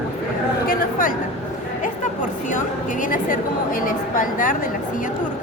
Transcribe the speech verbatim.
¿Qué nos falta? Esta porción, que viene a ser como el espaldar de la silla turca,